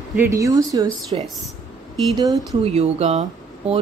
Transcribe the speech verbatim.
Reduce your stress either through yoga or